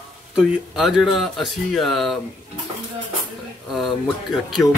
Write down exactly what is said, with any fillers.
तो आ जिहड़ा असी घ्यो